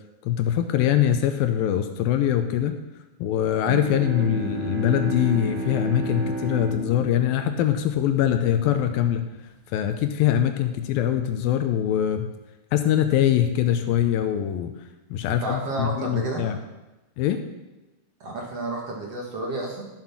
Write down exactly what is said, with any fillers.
كنت بفكر يعني أسافر أستراليا وكده، وعارف يعني إن البلد دي فيها أماكن كتيرة تتزار. يعني أنا حتى مكسوف أقول بلد، هي قارة كاملة، فأكيد فيها أماكن كتيرة أوي تتزار. وحاسس إن أنا تايه كده شوية ومش انت عارف عارف ان أروح انا رحت قبل فين كده؟ وبتاع. إيه؟ عارف ان انا رحت قبل كده استراليا اصلا.